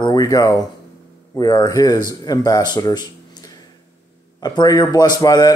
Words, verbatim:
Where we go, we are His ambassadors. I pray you're blessed by that.